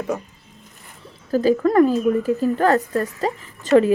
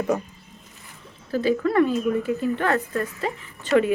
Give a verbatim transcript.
তো দেখুন আমি এগুলিকে কিন্তু আস্তে আস্তে ছড়িয়ে